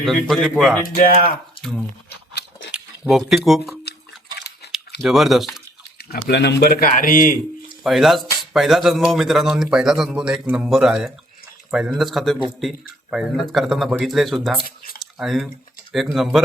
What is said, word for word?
Ganpatipule बोपटी cook जबरदस्त. आपला number कारी पहिलाच पहिलाच अनुभव मित्रांनो, पहिलाच अनुभव एक नंबर आहे. पहिल्यांदाच खातोय पोपटी, पहिल्यांदाच करताना बघितलंय सुद्धा आणि एक नंबर